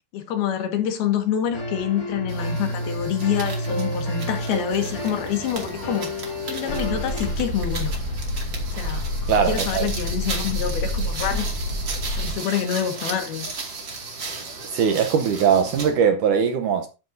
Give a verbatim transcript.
Y es como de repente son dos números que entran en la misma categoría y son un porcentaje a la vez. Es como rarísimo porque es como, estoy mirando mis notas y qué es muy bueno. O sea, claro, quiero saber la equivalencia económica, pero es como raro. Se supone que no debo saberlo. Sí, es complicado. Siento que por ahí como